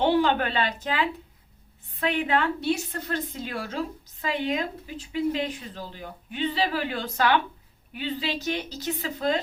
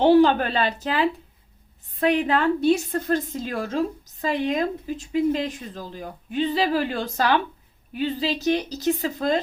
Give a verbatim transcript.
onla bölerken sayıdan bir sıfır siliyorum. Sayım üç bin beş yüz oluyor. yüzde bölüyorsam yüzdeki iki sıfır